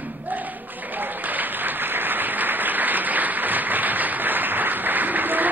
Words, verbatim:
(no speech)